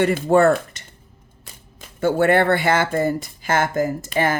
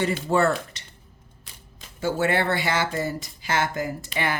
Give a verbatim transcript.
could have worked. But whatever happened, happened. And